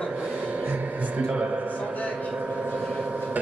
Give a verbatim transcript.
C'était pas mal.